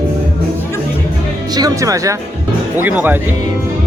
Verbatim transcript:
시금치 맛이야? 고기 먹어야지.